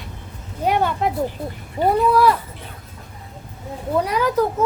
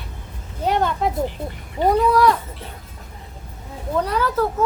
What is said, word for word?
એ બાપા ધોકું કોનું કોનાનો ધોકું